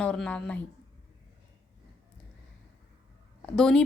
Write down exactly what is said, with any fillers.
उरणार नाही. दोन्ही